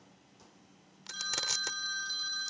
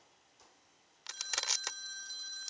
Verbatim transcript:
(no speech)